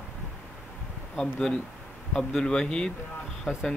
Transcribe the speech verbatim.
Abdul Abdul Waheed Hasan